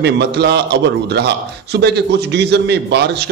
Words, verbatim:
में मतला अवरुद्ध रहा। सुबह के कुछ डिवीजन में बारिश